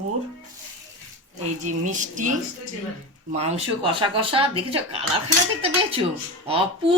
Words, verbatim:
এই যে মিষ্টি মাংস কষা কষা দেখেছো, কালারখানা দেখতে পেয়েছো? অপূর্ব।